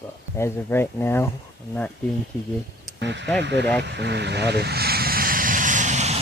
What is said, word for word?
But as of right now, I'm not doing too good. And it's not good actually in the water.